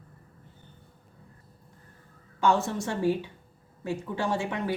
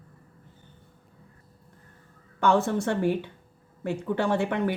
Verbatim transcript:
पाव चमचा मीठ, मेथकुटामध्ये पण मीठ